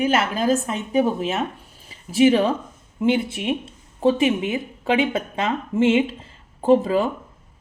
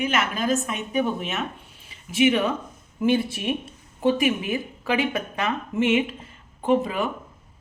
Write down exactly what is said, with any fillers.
लागणारं साहित्य बघूया. जिरं, मिरची, कोथिंबीर, कढीपत्ता, मीठ, खोबरं,